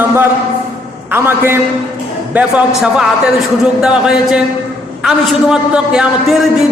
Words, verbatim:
নম্বর, আমাকে ব্যাপক শাফাআতের সুযোগ দেওয়া হয়েছে। আমি শুধুমাত্র কিয়ামতের দিন